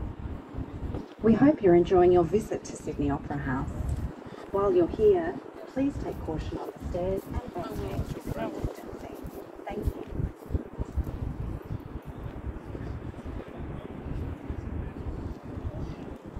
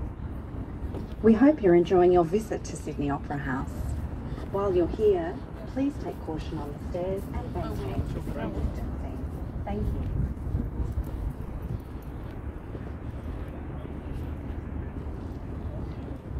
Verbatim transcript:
We hope you're enjoying your visit to Sydney Opera House. While you're here, please take caution on the stairs and maintain physical distancing. Thank you.